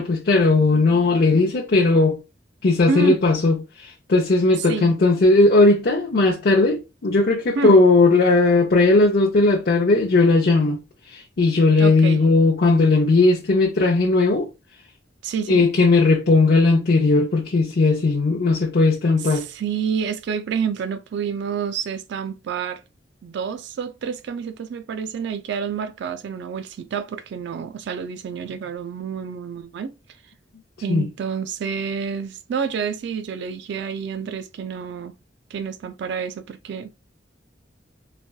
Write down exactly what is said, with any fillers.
pues claro, no le dice, pero quizás se le Mm, pasó. Entonces me toca sí. entonces, ahorita, más tarde, yo creo que Mm, por la, por ahí a las dos de la tarde yo la llamo y yo le ok. digo, cuando le envíe este metraje nuevo, Sí, eh, sí. que me reponga el anterior, porque si así no se puede estampar. Sí, es que hoy, por ejemplo, no pudimos estampar dos o tres camisetas, me parecen, ahí quedaron marcadas en una bolsita porque no, o sea, los diseños llegaron muy, muy, muy mal. Sí, Entonces, no, yo decidí, yo le dije ahí a Andrés que no, que no están para eso porque